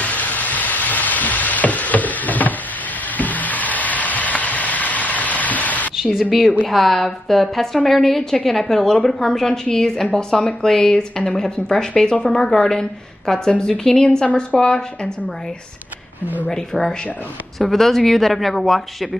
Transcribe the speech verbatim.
She's a beaut. We have the pesto marinated chicken. I put a little bit of Parmesan cheese and balsamic glaze, and then we have some fresh basil from our garden. Got some zucchini and summer squash and some rice, and we're ready for our show. So for those of you that have never watched it before,